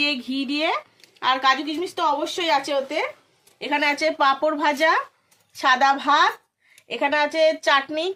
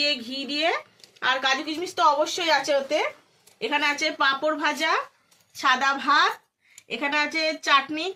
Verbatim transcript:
দিয়ে ঘি দিয়ে, আর কাজু কিশমিশ তো অবশ্যই আছে ওতে। এখানে আছে পাঁপড় ভাজা, সাদা ভাত, এখানে আছে চাটনি,